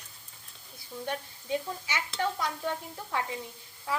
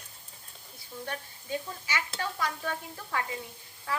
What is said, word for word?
কি সুন্দর দেখুন, একটাও পান্তুয়া কিন্তু ফাটেনি।